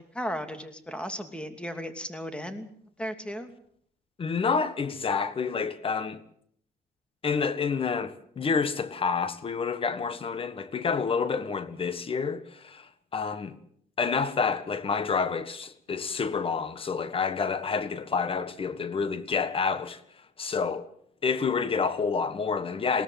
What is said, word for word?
power outages, but also be do you ever get snowed in up there too? Not exactly, like, um, in the in the years to past, we would have got more snowed in. Like, we got a little bit more this year, um, enough that, like, my driveway is is super long, so, like, I gotta I had to get it plowed out to be able to really get out. So if we were to get a whole lot more, then yeah,